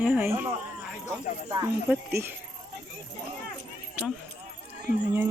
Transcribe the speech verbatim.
hay peti trong